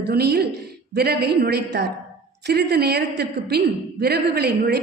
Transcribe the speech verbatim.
துணியில் விறகை நுழைத்தார். சிறிது நேரத்திற்கு பின் விறகுகளை நுழை